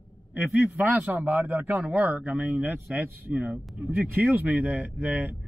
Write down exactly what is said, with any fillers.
if you find somebody that'll come to work, I mean, that's, that's, you know, it just kills me that, that